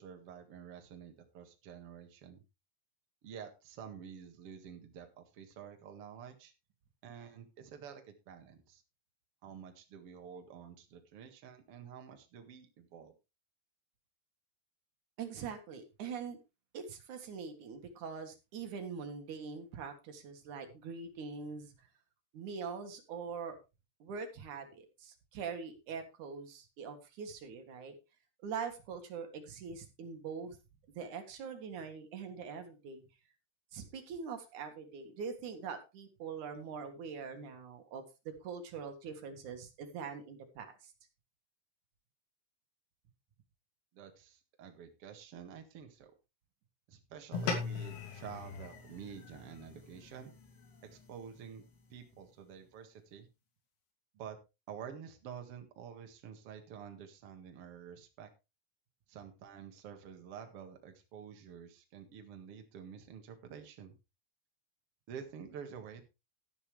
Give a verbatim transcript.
survive and resonate across generations. Yet some reads losing the depth of historical knowledge, and it's a delicate balance. How much do we hold on to the tradition, and how much do we evolve? Exactly. And it's fascinating because even mundane practices like greetings, meals, or work habits carry echoes of history, right? Life culture exists in both the extraordinary and the everyday. Speaking of everyday, do you think that people are more aware now of the cultural differences than in the past? That's a great question. I think so. Especially with travel, media, and education, exposing people to diversity. But awareness doesn't always translate to understanding or respect. Sometimes surface level exposures can even lead to misinterpretation. Do you think there's a way